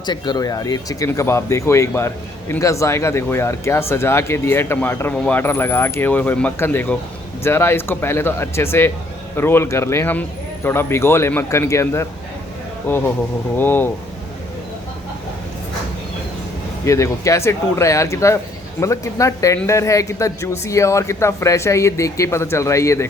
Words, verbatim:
Check करो यार, ये चिकन कबाब देखो एक बार, इनका जायका देखो यार, क्या सजा के दिया है, टमाटर वमाटर लगा के, ओए होए मक्खन देखो। ज़रा इसको पहले तो अच्छे से रोल कर लें हम, थोड़ा भिगो लें मक्खन के अंदर। ओहो हो हो हो, ये देखो कैसे टूट रहा है यार, कितना मतलब कितना टेंडर है, कितना जूसी है और कितना फ्रेश है, ये देख के ही पता चल रहा है। ये देखो